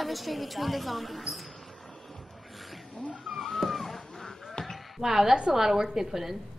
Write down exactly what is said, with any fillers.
chemistry between the zombies. Wow, that's a lot of work they put in.